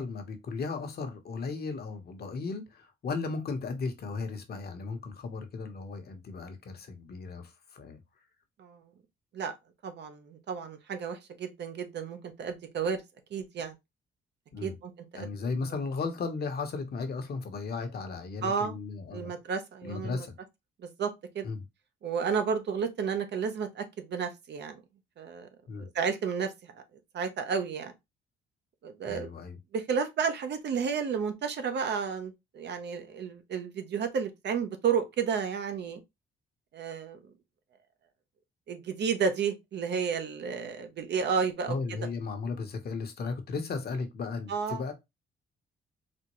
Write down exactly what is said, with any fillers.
ما بيكون ليها أثر قليل أو ضئيل والّا ممكن تأدّي لكوارث بقى، يعني ممكن خبر كده اللي هو يأدّي بقى لكارثة كبيرة في آه، لأ طبعًا، طبعًا حاجة وحشة جدًا، جدًا ممكن تأدّي كوارث أكيد يعني، أكيد إمم، ممكن يعني تأدّي زي مثلًا آه. الغلطة اللي حصلت معاكِ أصلًا فضيّعت على عيالِك آه، ال آه، المدرسة، يوم المدرسة. المدرسة، بالضبط كده، إمم، وأنا برضه غلطت إن أنا كان لازم أتأكد بنفسي يعني، إمم، فزعلت من نفسي ح ساعتها أوي يعني، د أيوه، أيوه، بخلاف بقى الحاجات اللي هي اللي منتشرة بقى يعني ال الفيديوهات اللي بتتعمل بطرق كده يعني آمم، الجديدة دي اللي هي ال بالAI بقى آه، اللي وكده، هي معمولة بالذكاء الاصطناعي، كنت لسه هاسألِك بقى أنتِ آه. بقى